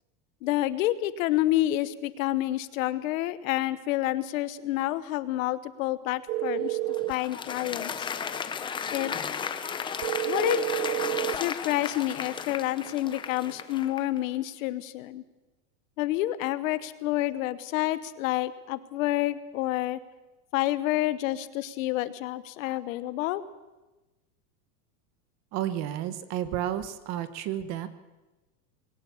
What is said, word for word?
The gig economy is becoming stronger, and freelancers now have multiple platforms to find clients. It wouldn't surprise me if freelancing becomes more mainstream soon. Have you ever explored websites like Upwork or Fiverr just to see what jobs are available? Oh, yes, I browse uh, through them.